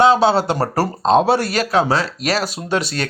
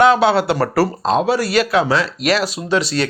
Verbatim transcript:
எட்டாம் பாகத்தை மட்டும் அவர் இயக்காம ஏன் சுந்தர் சி